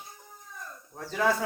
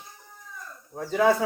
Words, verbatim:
వజ్రాసనం